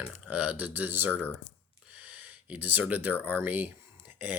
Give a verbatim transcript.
uh, the deserter. He deserted their army